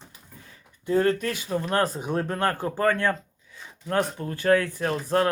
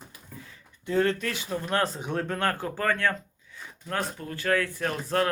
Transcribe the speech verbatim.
Теоретично в нас глибина копання, в нас виходить, от зараз